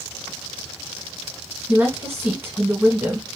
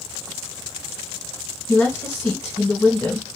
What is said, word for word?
He left his seat in the window